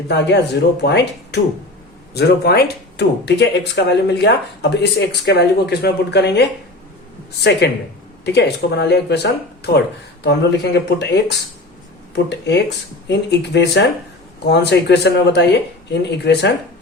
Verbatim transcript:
कितना आ गया zero point two, zero point two. ठीक है, एक्स का वैल्यू मिल गया। अब इस एक्स के वैल्यू को किस में पुट करेंगे, सेकेंड में। ठीक है, इसको बना लिया इक्वेशन थर्ड। तो हम लोग लिखेंगे put x, put x in equation, कौन से इक्वेशन में बताइए, इन इक्वेशन